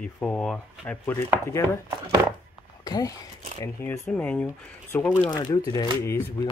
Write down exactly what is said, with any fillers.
before I put it together. Okay, and here's the manual. So what we're gonna do today is we're